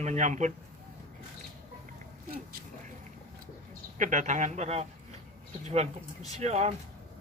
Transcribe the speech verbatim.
menyambut kedatangan para pejuang kemanusiaan.